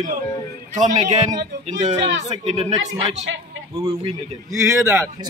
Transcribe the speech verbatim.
Come again in the in the next match, we will win again. You hear that?